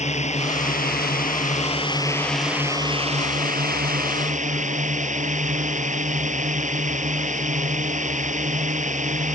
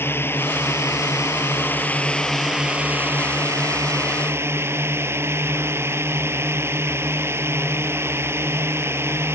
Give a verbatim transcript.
(no speech)